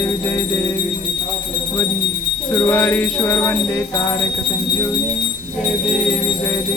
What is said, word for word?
जय देवी वनी सुरवारेश्वर वंदे तारक संजीवनी जय देवी जय देवी।